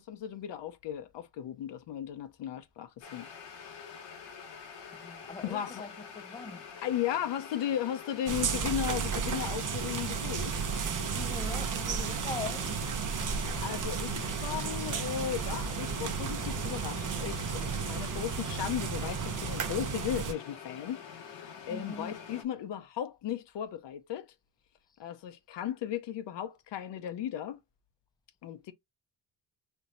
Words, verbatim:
Das haben sie dann wieder aufge, aufgehoben, dass wir in der Nationalsprache sind. Aber Was? Österreich hat gewonnen. Ah, ja, hast du, die, hast du den Gewinner, die Gewinnerausführungen gesehen? Also ich war, äh, ja, ich war positiv überrascht. Ich, zu meiner großen Schande, du weißt, ich bin ein großer Eurovision-Fan, ähm, war ich diesmal überhaupt nicht vorbereitet. Also ich kannte wirklich überhaupt keine der Lieder. Und die